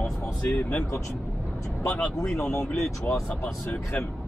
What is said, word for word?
En français, même quand tu, tu paragouines en anglais, tu vois, ça passe crème.